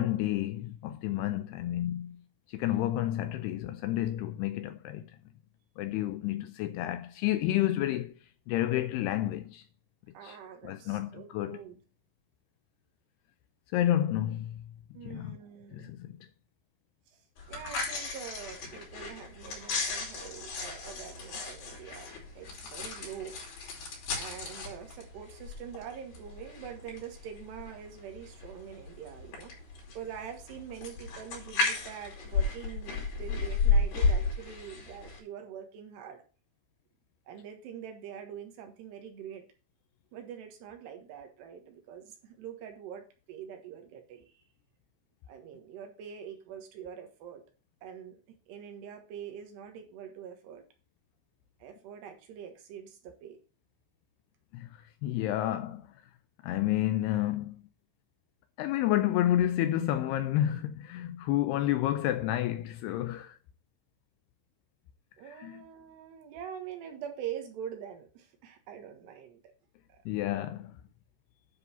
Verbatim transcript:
day of the month. I mean, she can work on Saturdays or Sundays to make it up, right? I mean, why do you need to say that? She he used very derogatory language, which Ah, was that's not so good. cool. So I don't know. Yeah, this Hmm. is it. Yeah, I think uh, people have no mental health uh, awareness in India. It's very low, and uh, support systems are improving, but then the stigma is very strong in India, you know. Because I have seen many people who believe that working till late night is actually that you are working hard, and they think that they are doing something very great. But then it's not like that, right? Because look at what pay that you are getting. I mean, your pay equals to your effort. And in India, pay is not equal to effort. Effort actually exceeds the pay. Yeah, I mean, uh, I mean, what what would you say to someone who only works at night? So Mm, yeah, I mean, if the pay is good, then I don't mind. yeah,